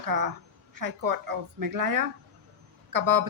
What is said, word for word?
High Court of Meghalaya, Kabab